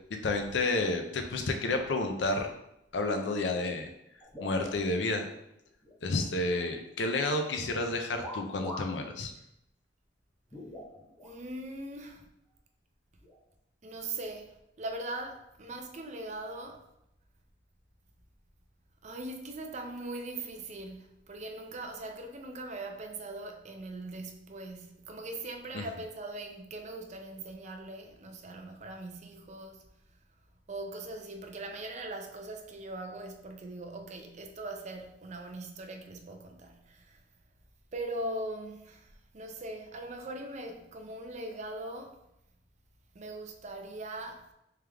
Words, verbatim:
Y también te, te, pues te quería preguntar, hablando ya de muerte y de vida, este, ¿qué legado quisieras dejar tú cuando te mueras? Mm, no sé, la verdad, más que un legado, ay, es que eso está muy difícil, porque nunca, o sea, creo que nunca me había pensado en el después, como que siempre había pensado en qué me gustaría enseñarle, no sé, a lo mejor a mis hijos, o cosas así, porque la mayoría de las cosas que yo hago es porque digo, ok, esto va a ser una buena historia que les puedo contar. Pero, no sé, a lo mejor y me, como un legado me gustaría